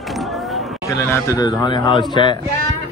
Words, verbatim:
Feeling after the haunted house chat. Yeah.